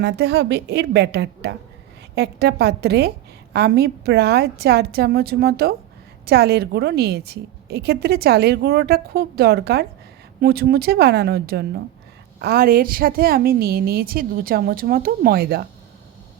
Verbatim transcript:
বানাতে হবে এর ব্যাটারটা। একটা পাত্রে আমি প্রায় চার চামচ মতো চালের গুঁড়ো নিয়েছি। এক্ষেত্রে চালের গুঁড়োটা খুব দরকার মুচমুচে বানানোর জন্য। আর এর সাথে আমি নিয়ে নিয়েছি দু চামচ মতো ময়দা।